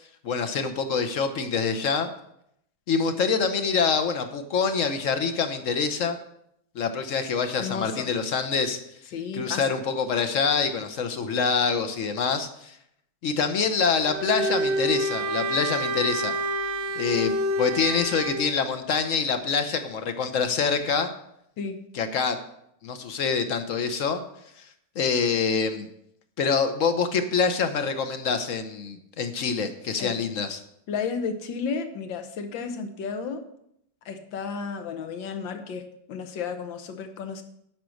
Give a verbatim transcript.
bueno, hacer un poco de shopping desde ya. Y me gustaría también ir a, bueno, a Pucón y a Villarrica, me interesa. La próxima vez que vaya a San Martín de los Andes, sí, cruzar pasa. un poco para allá y conocer sus lagos y demás. Y también la, la playa me interesa, la playa me interesa. Eh, porque tienen eso de que tienen la montaña y la playa como recontra cerca, sí. que acá no sucede tanto eso. Eh, pero vos, vos ¿qué playas me recomendás en, en Chile que sean lindas? Playas de Chile, mira, cerca de Santiago está, bueno, Viña del Mar, que es una ciudad como súper cono-